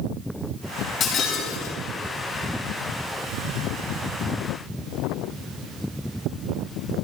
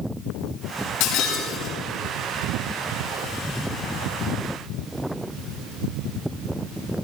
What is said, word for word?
(no speech)